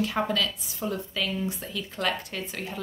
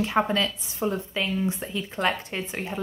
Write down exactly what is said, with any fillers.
cabinets full of things that he'd collected. So he had